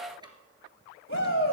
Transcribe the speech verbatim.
(no speech)